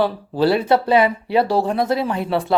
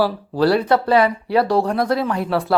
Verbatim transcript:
मग वल्लरीचा प्लॅन या दोघांना जरी माहीत नसला